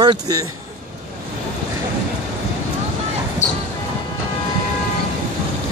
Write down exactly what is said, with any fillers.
birthday.